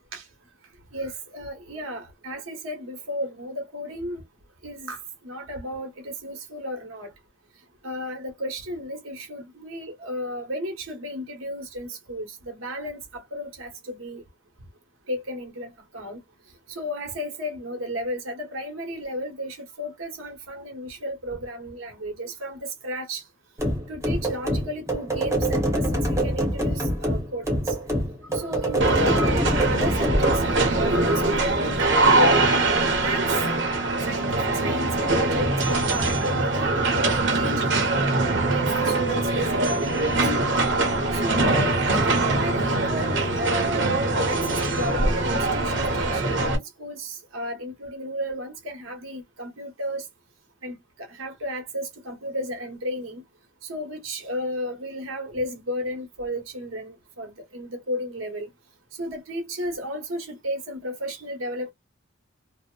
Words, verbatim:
Yes, uh, yeah. As I said before, no, the coding is not about it is useful or not. Uh, the question is, it should be uh, when it should be introduced in schools. The balance approach has to be taken into an account. So, as I said, no, the levels at the primary level they should focus on fun and visual programming languages from the scratch to teach logically through games and puzzles. We can introduce uh, codings. So, in the other subjects, also they are maths, science, science, science, schools, uh, including rural ones, can have the computers and c- have to access to computers and training. So, which uh, will have less burden for the children for the in the coding level. So, the teachers also should take some professional development